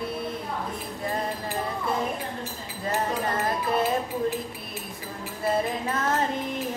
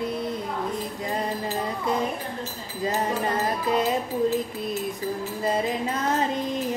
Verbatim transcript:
जनक जनकपुर की सुंदर नारी।